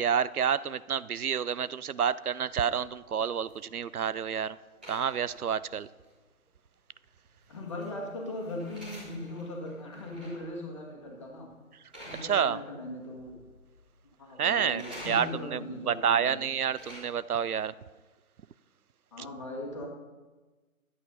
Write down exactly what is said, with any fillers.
यार क्या तुम इतना बिजी हो गए? मैं तुमसे बात करना चाह रहा हूँ, तुम कॉल वॉल कुछ नहीं उठा रहे हो यार। कहाँ व्यस्त हो आजकल? बस आजकल तो गर्मी हो सकता ना। अच्छा है यार, तुमने बताया नहीं यार, तुमने बताओ यार। हाँ भाई तो